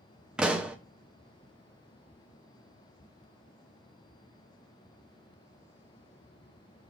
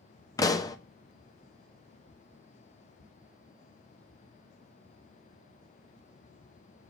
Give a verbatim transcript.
(no speech)